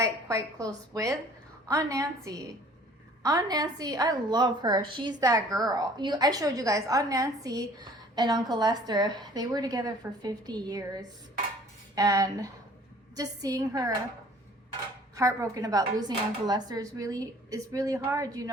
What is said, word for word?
quite close with. Aunt Nancy. Aunt Nancy, I love her. She's that girl. You, I showed you guys. Aunt Nancy and Uncle Lester, they were together for fifty years. And just seeing her heartbroken about losing Uncle Lester is really, is really hard, you know.